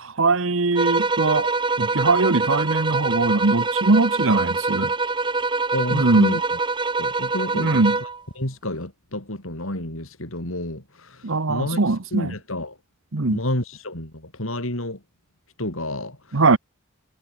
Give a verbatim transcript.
肺は、置き配より対面の方が多いの。どっちもどっちじゃないです。ああ、うん。そうなんだ。僕の方うん。対面しかやったことないんですけども、ああ、前そうなんですね。住んでたうん。マンションの隣の人が、はい。